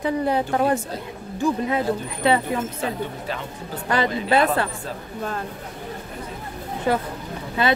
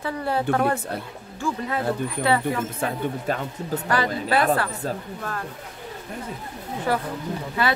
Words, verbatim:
حتى الطرواز دوبل هادو حتى فيهم بصح الدوبل تاعهم تلبس هاد اللباسه. فوالا شوف هاد